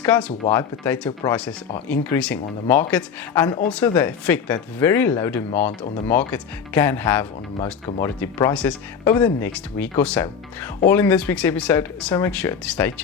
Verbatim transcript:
Discuss why potato prices are increasing on the market and also the effect that very low demand on the market can have on most commodity prices over the next week or so. All in this week's episode, so make sure to stay tuned.